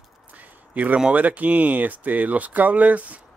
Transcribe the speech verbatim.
y remover aquí este, los cables